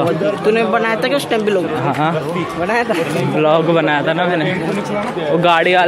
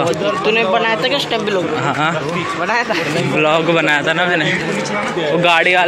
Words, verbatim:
तूने बनाया था क्या स्टैम्प ब्लॉग? हाँ बनाया था, ब्लॉग बनाया था ना मैंने। वो गाड़ी